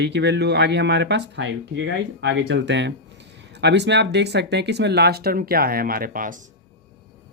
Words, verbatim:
D की value आ गई हमारे पास फाइव। ठीक है गाइज, आगे चलते हैं। अब इसमें आप देख सकते हैं कि इसमें लास्ट टर्म क्या है हमारे पास,